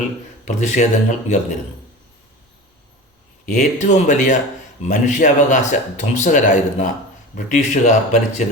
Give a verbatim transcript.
പ്രതിഷേധങ്ങൾ ഉയർന്നിരുന്നു. ഏറ്റവും വലിയ മനുഷ്യാവകാശ ധ്വംസകരായിരുന്ന ബ്രിട്ടീഷുകാർ ഭരിച്ചിരുന്ന